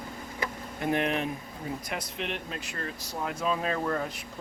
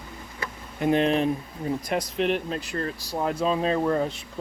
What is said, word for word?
And then we're going to test fit it, make sure it slides on there where I